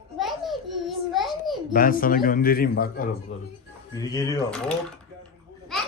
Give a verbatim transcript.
Ben ne diyeyim, ben ne diyeyim? Ben sana göndereyim bak arabaları. Biri geliyor. Hop.